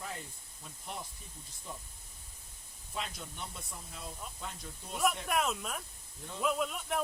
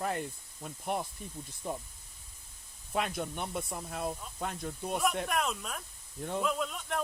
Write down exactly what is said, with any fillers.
surprised when past people just start find your number somehow, find your doorstep. Lockdown, man. You know what? What lockdown?